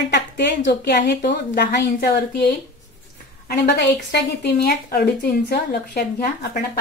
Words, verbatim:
टाकते जो की आहे तो दहा इंचावरती येईल आणि बघा एक्स्ट्रा घेते मी यात अडीच इंच लक्षात घ्या. आपण